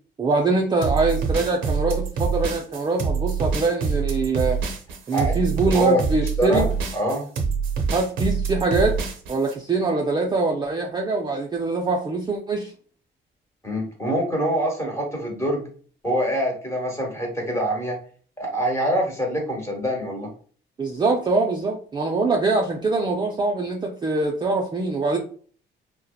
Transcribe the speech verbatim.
وبعدين انت عايز تراجع الكاميرات وتفضل راجع الكاميرات، هتبص هتلاقي ان ال ان في زبون واقف بيشتري. اه هات كيس فيه حاجات ولا كيسين ولا ثلاثة ولا اي حاجة، وبعد كده دفع فلوسه ومشي. مم. وممكن هو اصلا يحط في الدرج، هو قاعد كده مثلا في حته كده عاميه، هيعرف يسلكهم صدقني والله. بالظبط اه بالظبط، ما انا بقول لك ايه، عشان كده الموضوع صعب ان انت ت- تعرف مين. وبعدين